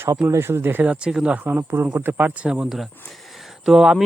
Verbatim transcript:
স্বপ্নটাই শুধু দেখে যাচ্ছি, কিন্তু এখনো পূরণ করতে পারছি না বন্ধুরা। তো আমি